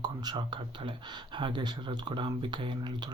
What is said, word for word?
ಕೊಂಡು ಶಾಕ್ ಆಗ್ತಾಳೆ. ಹಾಗೆ ಶರತ್ ಕೂಡ ಅಂಬಿಕಾ ಏನು ಹೇಳ್ತಾಳೆ